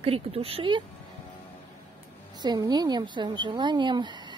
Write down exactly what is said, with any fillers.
крик души, своим мнением, своим желанием